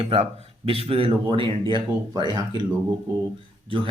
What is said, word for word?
प्राप्त विश्व के लोगों ने इंडिया को, यहाँ के लोगों को जो है